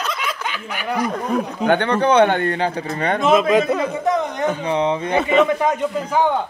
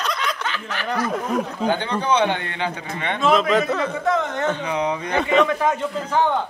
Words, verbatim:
La tengo que coger, la adivinaste primero. No, pero tú me contabas de eso. No, es que yo, me estaba, yo pensaba,